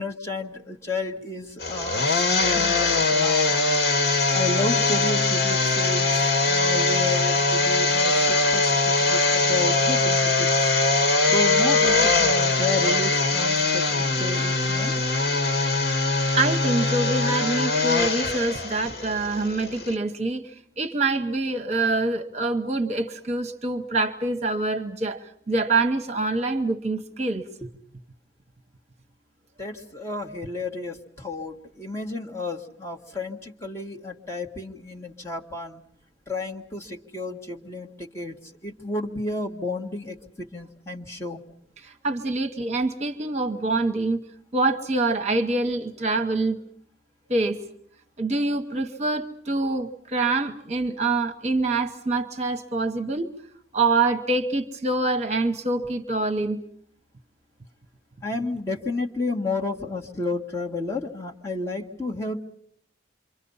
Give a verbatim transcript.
inner child, child is uh, screaming right now. I love Studio Ghibli films uh, where they are super strategic about getting tickets. Those movies uh, they are released on specific day each month. I think so. We had need to research that uh, meticulously. It might be uh, a good excuse to practice our ja- Japanese online booking skills. That's a hilarious thought. Imagine us uh, frantically uh, typing in Japan, trying to secure Ghibli tickets. It would be a bonding experience, I'm sure. Absolutely. And speaking of bonding, what's your ideal travel pace? Do you prefer to cram in uh, in as much as possible, or take it slower and soak it all in? I am definitely more of a slow traveler. Uh, I like to have